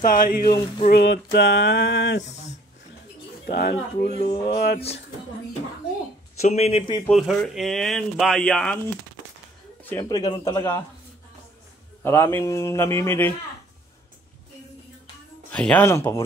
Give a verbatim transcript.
Tayong prutas. Tanpulot. So many people here in Bayan. Siyempre, ganun talaga. Maraming namimili. Ayan ang paborito.